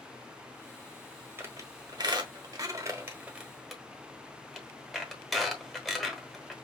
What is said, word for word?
(no speech)